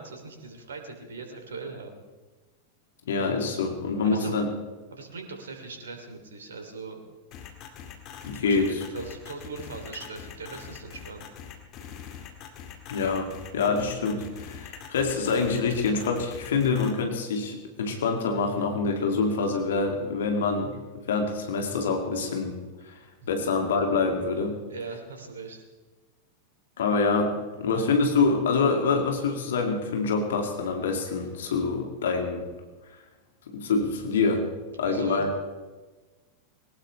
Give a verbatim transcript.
was weiß ich, diese Freizeit, die wir jetzt aktuell haben. Ja, ist so. Und man muss dann. Aber es bringt doch sehr viel Stress mit sich, also. Geht. Du brauchst sofort Grundpartner stellen, der Rest ist entspannt. Ja, ja, das stimmt. Der Rest ist eigentlich richtig entspannt. Ich finde, man könnte es sich entspannter machen, auch in der Klausurenphase, wenn man während des Semesters auch ein bisschen besser am Ball bleiben würde. Ja, hast du recht. Aber ja, was findest du, also was würdest du sagen, für einen Job passt dann am besten zu deinen, zu, zu dir allgemein?